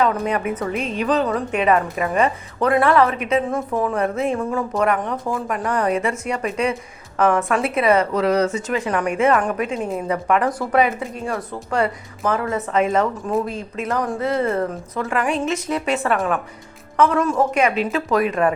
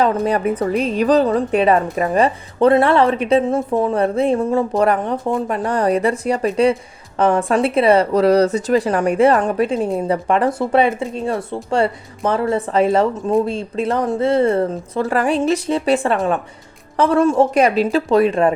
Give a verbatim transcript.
ஆகணுமே அப்படின்னு சொல்லி இவங்களும் தேட ஆரம்பிக்கிறாங்க. ஒரு நாள் அவர்கிட்ட இருந்தும் ஃபோன் வருது. இவங்களும் போகிறாங்க. ஃபோன் பண்ணால் எதர்ச்சியாக போய்ட்டு சந்திக்கிற ஒரு சுச்சுவேஷன் அமைது. அங்கே போய்ட்டு நீங்கள் இந்த படம் சூப்பராக எடுத்திருக்கீங்க, super marvellous, I love movie இப்படிலாம் வந்து சொல்கிறாங்க. இங்கிலீஷ்லேயே பேசுகிறாங்களாம். அவரும் ஓகே அப்படின்ட்டு போயிடுறாரு.